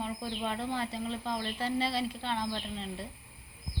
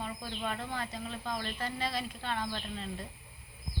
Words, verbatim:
അവൾക്ക് ഒരുപാട് മാറ്റങ്ങൾ ഇപ്പോൾ അവളിൽ തന്നെ എനിക്ക് കാണാൻ പറ്റുന്നുണ്ട്.